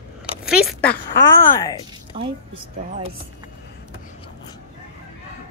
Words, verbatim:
Fish the heart. Ay, fish the heart.